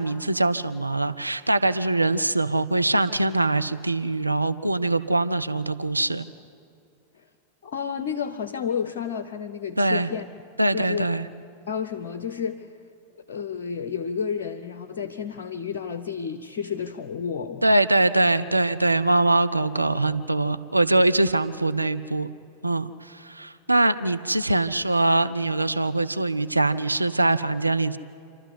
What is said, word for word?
名字叫什么了，大概就是人死后会上天堂还是地狱，然后过那个光的时候的故事。哦，那个好像我有刷到他的那个切片，对对 对, 对。还有什么就是，呃，有一个人，然后在天堂里遇到了自己去世的宠物。对对对对对，猫猫狗狗很多，我就一直想补那部。嗯，那你之前说你有的时候会做瑜伽，你是在房间里